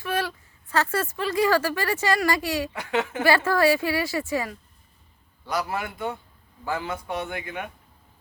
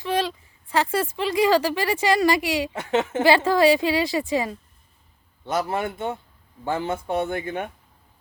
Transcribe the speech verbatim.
Successful successful কি হতে পেরেছেন নাকি ব্যর্থ হয়ে ফিরে এসেছেন? লাভ মানেন তো বাইম মাছ পাওয়া যায় কিনা?